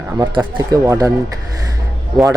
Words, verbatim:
আমার কাছ থেকে অর্ডার